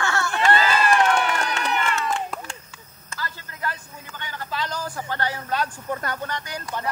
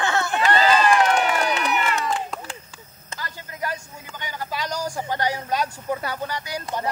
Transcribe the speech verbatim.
At syempre guys, kung hindi pa kayo nakapalo sa Padayon Vlog, supportahan po natin.